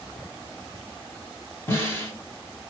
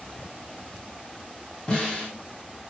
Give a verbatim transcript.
(no speech)